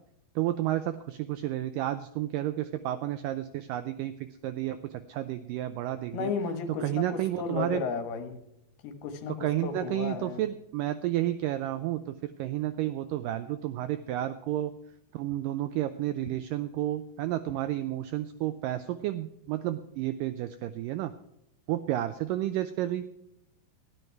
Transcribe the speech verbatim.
तो वो तुम्हारे साथ खुशी खुशी रह रही थी। आज तुम कह रहे हो कि उसके पापा ने शायद उसकी शादी कहीं फिक्स कर दी, या कुछ अच्छा देख दिया है, बड़ा देख दिया, नहीं, मुझे तो कुछ कहीं ना ना कहीं कुछ वो तो लग तुम्हारे, रहा है भाई कि कुछ ना तो कुछ कहीं तो ना हुआ कहीं तो है। फिर मैं तो यही कह रहा हूँ, तो फिर कहीं ना कहीं वो तो वैल्यू तुम्हारे प्यार को, तुम दोनों के अपने रिलेशन को, है ना, तुम्हारे इमोशंस को पैसों के मतलब ये पे जज कर रही है ना, वो प्यार से तो नहीं जज कर रही।